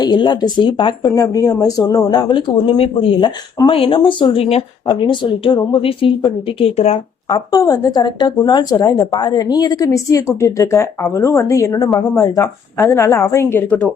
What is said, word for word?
எல்லா ட்ரெஸ்ஸையும் பேக் பண்ண அப்படிங்கிற மாதிரி சொன்னோன்னா அவளுக்கு ஒண்ணுமே புரியல. அம்மா என்னம்மா சொல்றீங்க அப்படின்னு சொல்லிட்டு ரொம்பவே ஃபீல் பண்ணிட்டு கேக்குறா. அப்ப வந்து கரெக்டா குணால் சொல்றா, இந்த பாரு நீ எதுக்கு நிஸ்ஸியை கூப்பிட்டு இருக்க, அவளும் வந்து என்னோட மக மாதிரி தான், அதனால அவ இங்க இருக்கட்டும்,